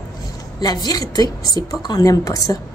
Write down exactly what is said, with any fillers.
La vérité, c'est pas qu'on n'aime pas ça.